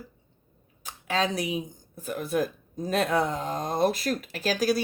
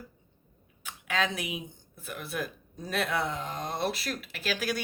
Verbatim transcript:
and the, was it, uh, oh shoot, I can't think of the